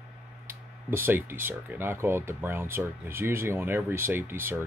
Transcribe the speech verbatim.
the safety circuit. And I call it the brown circuit, because usually on every safety circuit